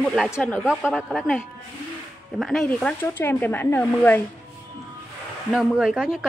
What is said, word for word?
Một lá chân ở góc các bác các bác này. Cái mã này thì các bác chốt cho em cái mã N mười. N mười các nhé.